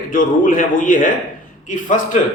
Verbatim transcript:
जो रूल है वो ये है कि फर्स्ट